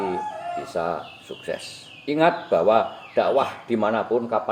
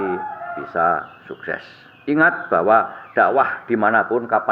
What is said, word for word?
bisa sukses. Ingat bahwa dakwah dimanapun, kapan